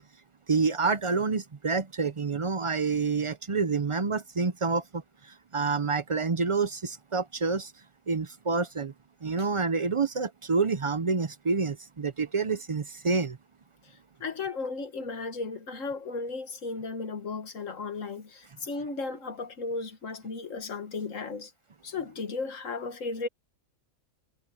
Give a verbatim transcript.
The art alone is breathtaking. You know, I actually remember seeing some of uh, Michelangelo's sculptures in person. You know, and it was a truly humbling experience. The detail is insane. I can only imagine. I have only seen them in a books and online. Seeing them up close must be a something else. So, did you have a favorite?